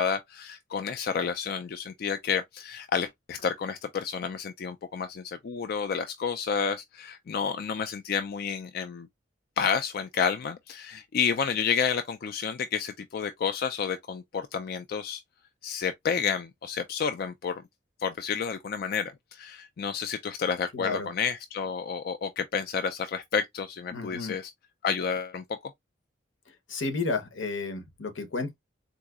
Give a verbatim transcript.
con esa relación. Yo sentía que al estar con esta persona me sentía un poco más inseguro de las cosas, no, no me sentía muy en, en paz o en calma. Y bueno, yo llegué a la conclusión de que ese tipo de cosas o de comportamientos se pegan o se absorben, por, por decirlo de alguna manera. No sé si tú estarás de acuerdo Claro. con esto o, o- o qué pensarás al respecto, si me Ujú. pudieses ayudar un poco. Sí, mira, eh, lo que cuentas.